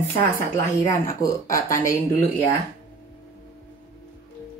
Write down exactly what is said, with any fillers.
Saat lahiran aku uh, tandain dulu ya.